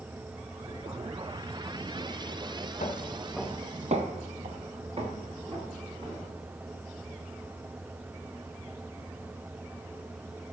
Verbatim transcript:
(no speech)